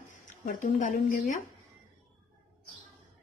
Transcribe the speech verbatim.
परतून घालून घेऊया.